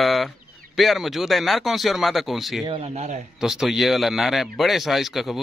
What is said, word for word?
Pair मौजूद है। नर कौन सी और मादा कौन सी है? ये वाला नर है दोस्तों, ये वाला नर है। बड़े साइज का कबूतर